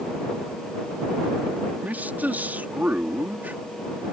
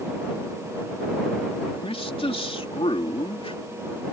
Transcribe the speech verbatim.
Mister Scrooge?